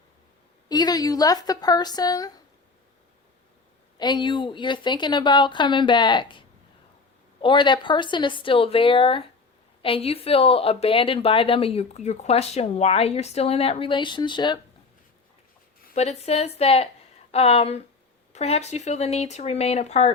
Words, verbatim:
Either you left the person and you, you're thinking about coming back, or that person is still there and you feel abandoned by them and you, you question why you're still in that relationship. But it says that um, perhaps you feel the need to remain apart